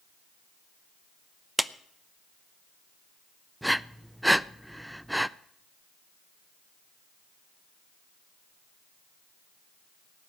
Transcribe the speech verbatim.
(no speech)